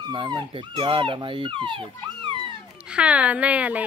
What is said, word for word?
नाही म्हणते त्या आला नाही एपिसोड. हा नाही आलाय.